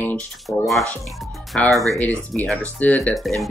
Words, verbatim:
changed for washing. However, it is to be understood that the